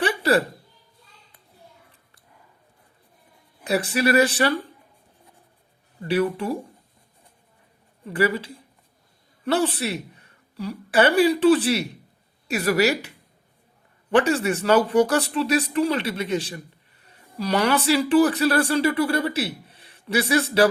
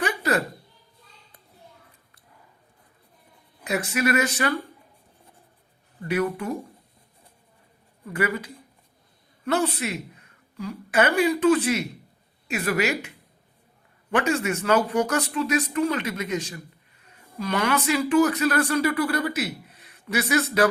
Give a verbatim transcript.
vector. Acceleration due to gravity. Now see, m into g is a weight. What is this? Now focus to this two multiplication. Mass into acceleration due to gravity. This is W.